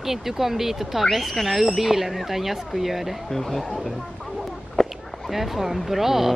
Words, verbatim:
Inte du kom dit och ta väskorna ur bilen utan jag skulle göra det. Jag fattar. Jag är fan bra.